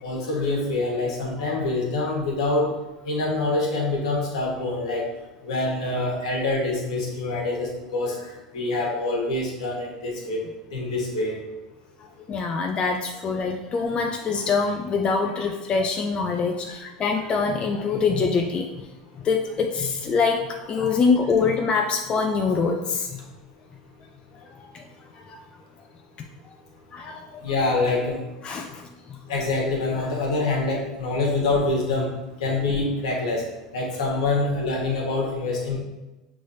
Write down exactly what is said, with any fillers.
also be a fear. Like sometimes wisdom without enough knowledge can become stubborn. Like when uh, elder dismiss new ideas just because we have always done it this way, in this way. Yeah, that's true. Like too much wisdom without refreshing knowledge can turn into rigidity. That it's like using old maps for new roads. Yeah, like exactly. But on the other hand, like knowledge without wisdom can be reckless. Like someone learning about investing